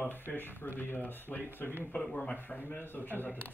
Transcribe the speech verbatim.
fish for the uh, slate, so if you can put it where my frame is, which okay. is at the